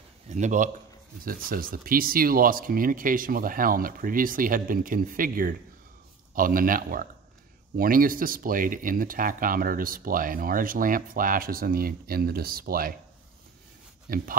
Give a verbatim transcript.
in the book is it says the P C U lost communication with a helm that previously had been configured on the network. Warning is displayed in the tachometer display. An orange lamp flashes in the, in the display. And